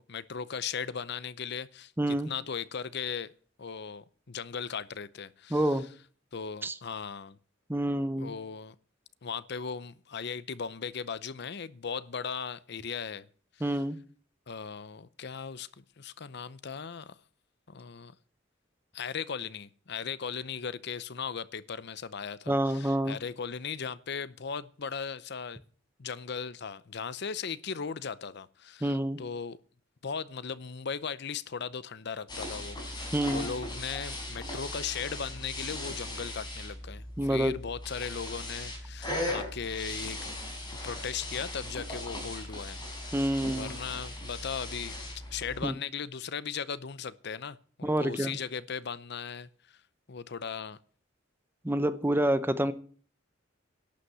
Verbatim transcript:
Metro का shade बनाने के लिए हम्म। कितना तो एकड़ के वो जंगल काट रहे थे। ओ। तो हाँ, हम्म। वो वहाँ पे वो आईआईटी बॉम्बे के बाजू में एक बहुत बड़ा एरिया है। हम्म। अ, क्या उसको उसका नाम था, एरे कॉलोनी। एरे कॉलोनी करके सुना होगा, पेपर में सब आया था। हाँ हाँ। एरे कॉलोनी जहाँ पे बहुत बड़ा सा जंगल था, जहाँ से से एक ही रोड जाता था। हम्म। तो बहुत मतलब मुंबई को एटलीस्ट थोड़ा तो ठंडा रखता था वो। तो वो हम्म। लोग ने मेट्रो का शेड बांधने के लिए वो जंगल काटने लग गए। फिर बराबर। बहुत सारे लोगों ने आके ये प्रोटेस्ट किया, तब जाके वो होल्ड हुआ है। हम्म। वरना बता, अभी शेड हम्म। बांधने के लिए दूसरा भी जगह ढूंढ सकते हैं ना, और उनको क्या। उसी जगह पे बांधना है। वो थोड़ा मतलब पूरा खत्म।